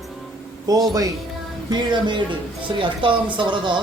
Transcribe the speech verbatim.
Kovai Keezhamedu Sri அஷ்டாம்சவரதா